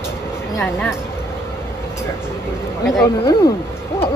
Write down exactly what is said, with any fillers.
Ngon á. Ăn con nữa.